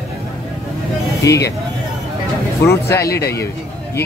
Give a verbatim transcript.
ठीक है, fruit salad है ये।